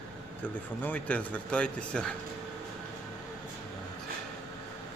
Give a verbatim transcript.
Телефонуйте, звертайтеся.